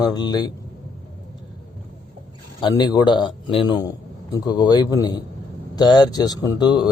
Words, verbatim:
అన్నీ కూడా నేను ఇంకొక వైపుని తయారు చేసుకుంటూ